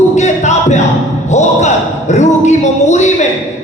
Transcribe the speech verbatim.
रूह के ताबिया होकर रूह की ममूरी में